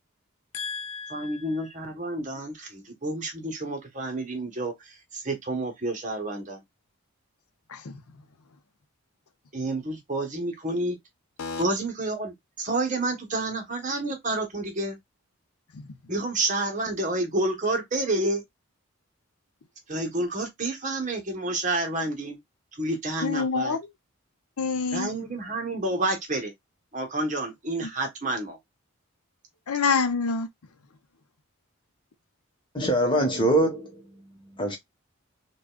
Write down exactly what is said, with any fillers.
فهمیدین اینا شهروندن؟ خیلی باهوش بودین شما که فهمیدین اینجا سه تا مافیا شهروندن. امروز بازی میکنید بازی میکنید آقا، ساید من تو ده نفر در میاد براتون دیگه. میخوام شهروند آی گلکار بره، آی گلکار بفهمه که ما شهروندیم توی ده نفر رای میدیم همین بابک بره. ماکان جان این حتما ما. ممنون. شهروند شد.